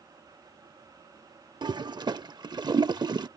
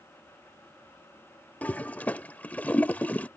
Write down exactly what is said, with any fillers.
(no speech)